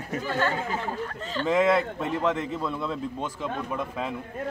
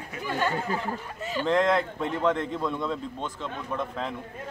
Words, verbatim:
मैं पहली बार एक ही बोलूँगा, मैं बिग बॉस का बहुत बड़ा फ़ैन हूँ।